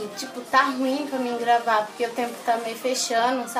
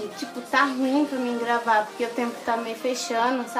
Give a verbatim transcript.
Tipo, tá ruim pra mim gravar, porque o tempo tá meio fechando, sabe?